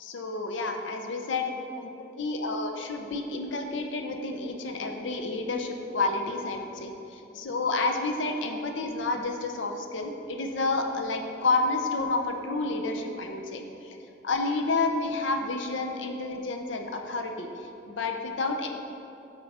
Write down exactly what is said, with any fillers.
So yeah, as we said, empathy uh, should be inculcated within each and every leadership qualities, I would say. So as we said, empathy is not just a soft skill; it is a, a like cornerstone of a true leadership, I would say. A leader may have vision, intelligence, and authority, but without empathy,